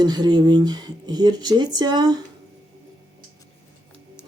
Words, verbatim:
гривень. Гірчиця